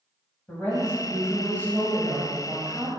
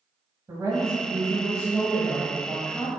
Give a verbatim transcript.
The red is usually spoken of or